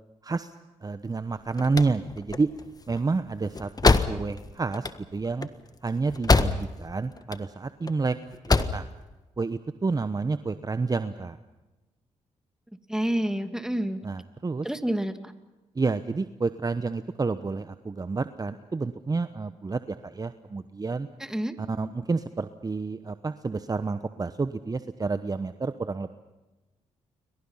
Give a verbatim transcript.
khas uh, dengan makanannya gitu. Jadi memang ada satu kue khas gitu yang hanya disajikan pada saat Imlek gitu. Nah, kue itu tuh namanya kue keranjang, Kak. Oke, mhm. Nah, terus Terus gimana tuh, Kak? iya, jadi kue keranjang itu kalau boleh aku gambarkan itu bentuknya uh, bulat ya, Kak ya. Kemudian Mhm. uh, mungkin seperti apa sebesar mangkok bakso gitu ya secara diameter kurang lebih